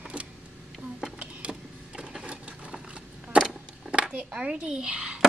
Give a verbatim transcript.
Okay. Uh, they already